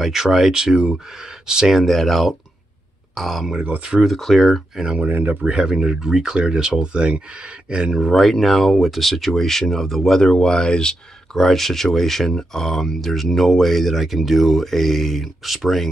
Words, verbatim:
I try to sand that out. Uh, I'm going to go through the clear, and I'm going to end up re having to re-clear this whole thing. And right now, with the situation of the weather-wise garage situation, um, there's no way that I can do a spraying